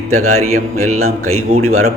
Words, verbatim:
காரியம் எல்லாம் கைகூடி வர